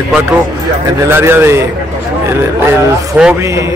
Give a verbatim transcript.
cuatro en el área de el, el FOBI,